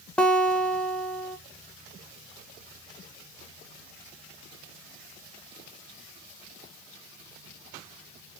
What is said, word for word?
(no speech)